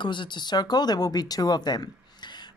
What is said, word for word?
because it's a circle, there will be two of them.